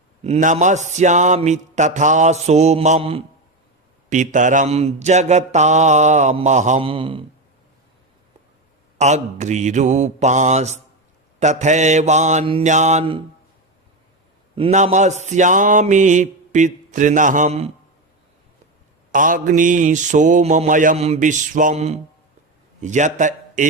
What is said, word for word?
नमस्यामि तथा सोमं पितरं जगतामहम् अग्निरूपांस्तथैवान्यान् नमस्यामि पितॄनहम् अग्नि सोममयं विश्वं यत